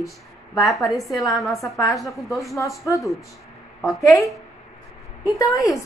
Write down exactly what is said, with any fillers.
Vai aparecer lá a nossa página com todos os nossos produtos, ok? Então é isso.